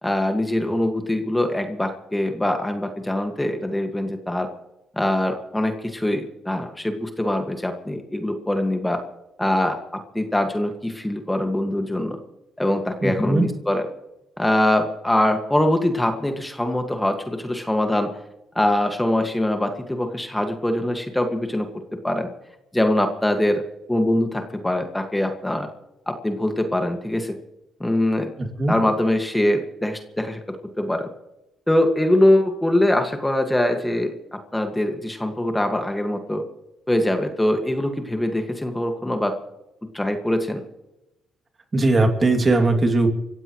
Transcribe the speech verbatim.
আ নিজের অনুভূতিগুলো এক বাক্যে বা আমি বাক্যে জানাতে এটা দেখবেন যে তার আ অনেক কিছুই আ সে বুঝতে পারবে যে আপনি এগুলো করেননি বা আ আপনি তার জন্য কি ফিল করেন বন্ধুর জন্য এবং তাকে হু, এখনো হু। মিস করেন। আ আর পরবর্তী ধাপ নিয়ে একটু সম্মত হওয়া, ছোট, ছোট সমাধান, আ সময়সীমা বা তৃতীয় পক্ষের সাহায্য প্রয়োজন হলে সেটাও বিবেচনা করতে পারেন। যেমন আপনাদের কোন বন্ধু থাকতে পারে, তাকে আপনার আপনি বলতে পারেন, ঠিক আছে? উম হু, হু। তার মাধ্যমে সে দেখ দেখা সাক্ষাৎ করতে পারেন। তো এগুলো করলে আশা করা যায় যে আপনাদের যে সম্পর্কটা আবার আগের মতো হয়ে যাবে। তো এগুলো কি ভেবে দেখেছেন কখনো বা ট্রাই করেছেন? জি, আপনি যে আমাকে যে